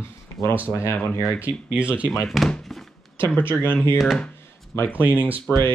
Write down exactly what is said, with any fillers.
what else do I have on here? I keep usually keep my temperature gun here, my cleaning spray.